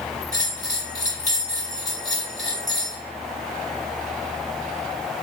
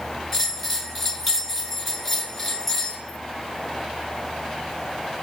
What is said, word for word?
(no speech)